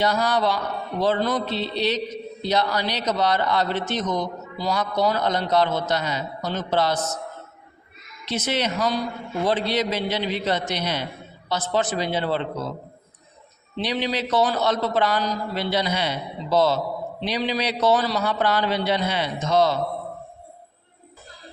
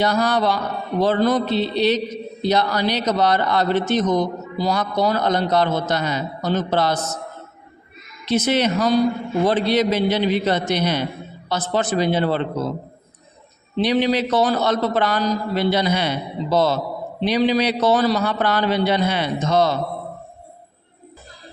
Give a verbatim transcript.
जहाँ वर्णों की एक या अनेक बार आवृत्ति हो वहाँ कौन अलंकार होता है? अनुप्रास। किसे हम वर्गीय व्यंजन भी कहते हैं? स्पर्श व्यंजन वर्ग को। निम्न में कौन अल्प प्राण व्यंजन है? ब। निम्न में कौन महाप्राण व्यंजन है? ध।